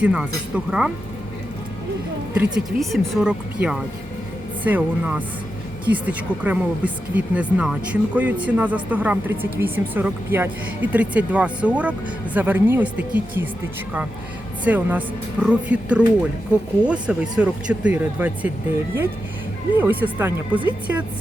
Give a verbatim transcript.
Ціна за сто грам тридцять вісім сорок п'ять. Це у нас тістечко кремово-бисквітне з начинкою. Ціна за сто грам тридцять вісім сорок п'ять. І тридцять два сорок заварні ось такі тістечка. Це у нас профітроль кокосовий сорок чотири двадцять дев'ять. І ось остання позиція